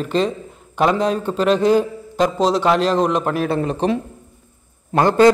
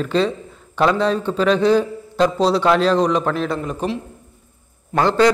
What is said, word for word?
இருக்கு. கலந்தாய்வுக்கு பிறகு தற்போது காலியாக உள்ள பணியிடங்களுக்கும் மகப்பேறு